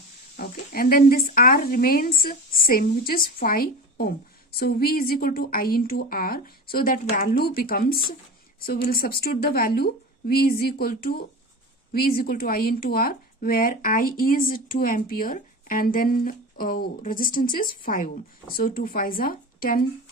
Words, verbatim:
Okay, and then this R remains same, which is five ohm. So V is equal to I into R. So that value becomes, so we will substitute the value. V is equal to V is equal to I into R, where I is two ampere and then uh, resistance is five ohm. So two fives are ten